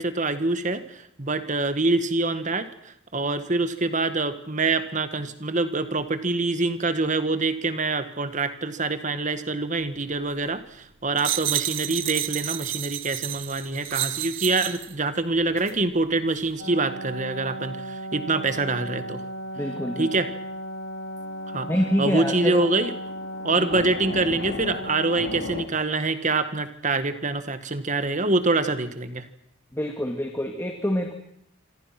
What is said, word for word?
से तो आयुष है, but we will see on that. और फिर उसके बाद uh, मैं अपना मतलब प्रॉपर्टी लीजिंग का जो है वो देख के मैं कॉन्ट्रैक्टर सारे फाइनलाइज कर लूँगा, इंटीरियर वगैरह। और आप मशीनरी देख लेना, मशीनरी कैसे मंगवानी है, कहाँ से, क्योंकि यार जहाँ तक मुझे लग रहा है कि इंपोर्टेड मशीन्स की बात कर रहे हैं अगर अपन इतना पैसा डाल रहे हैं तो। बिल्कुल ठीक है, हाँ। और वो चीज़ें हो गई, और बजटिंग कर लेंगे, फिर आरओआई कैसे निकालना है, क्या अपना टारगेट प्लान ऑफ एक्शन क्या रहेगा, वो थोड़ा सा देख लेंगे। बिल्कुल बिल्कुल। एक तो मैं